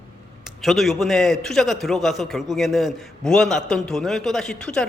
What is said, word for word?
저도 요번에 투자가 들어가서 결국에는 모아놨던 돈을 또다시 투자를